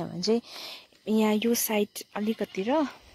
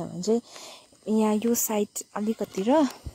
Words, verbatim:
म्हणजे यहाँ यो साइड अलिकति र